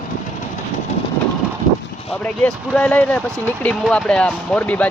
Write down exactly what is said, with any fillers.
આપણે ગેસ પુરાઈ લઈને પછી નીકળી આપણે મોરબી બાજુ